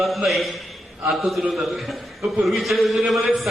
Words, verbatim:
नाही, आता पूर्वीच्या योजनेमध्ये